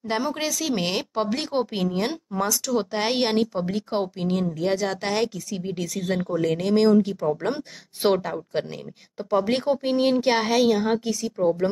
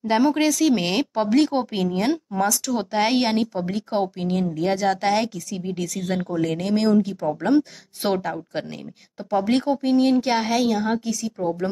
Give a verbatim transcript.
Democracy में public opinion must होता है, यानी पब्लिक का ओपिनियन लिया जाता है किसी भी डिसीजन को लेने में, उनकी प्रॉब्लम सॉर्ट आउट करने में। तो पब्लिक ओपिनियन क्या है, यहाँ किसी प्रॉब्लम